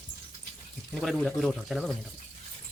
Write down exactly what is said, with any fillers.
ഇനി കുറേ ദൂരം ദൂരോട്ടാണ് ചിലത് തുടങ്ങിയിട്ടാണ്.